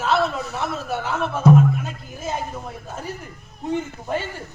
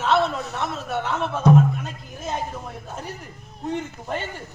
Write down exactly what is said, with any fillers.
ராவனோடு நாம இருந்த ராம பகவான் கணக்கு இரையாகிடுமோ என்று அறிந்து உயிருக்கு பயந்து